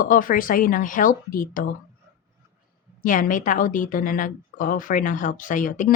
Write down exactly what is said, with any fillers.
offer sa'yo ng help dito. Yan, may tao dito na nag-offer ng help sa'yo. Tignan